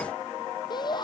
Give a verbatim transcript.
(no speech)